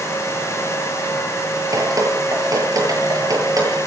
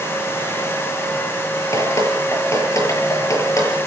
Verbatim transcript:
(no speech)